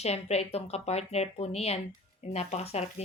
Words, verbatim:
Siyempre itong kapartner po niyan, napakasarap din